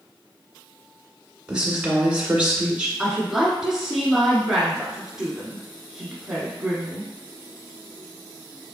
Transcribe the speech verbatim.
This was Dolly's first speech. I should like to see my grandmother, Stephen, she declared grimly.